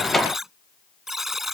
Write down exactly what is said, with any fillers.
(no speech)